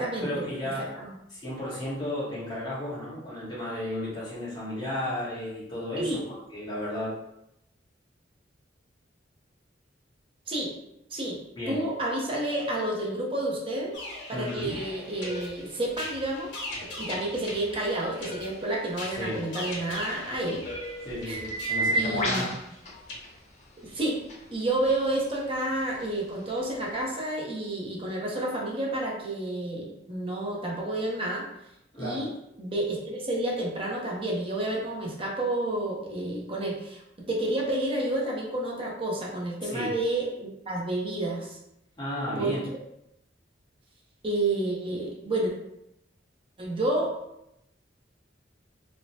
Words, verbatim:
Pero que ya cien por ciento te encargas vos, ¿no? Con el tema de invitación de familiares y todo eso, Sí, porque la verdad, sí, sí. bien, Tú avísale a los del grupo de ustedes para que ujú, eh, sepan, digamos, y también que se queden callados, que se queden piola, que no vayan a sí, comentarle nada a él. sí, sí, sí, que no se escapa Y nada. sí, y yo veo esto acá eh, con todos en la casa y, y con el resto de la familia para que no tampoco digan nada. Claro, Y ve, espero ese día temprano también. Y yo voy a ver cómo me escapo eh, con él. Te quería pedir ayuda también con otra cosa, con el tema sí. de las bebidas. Ah, Porque, bien, eh, bueno, yo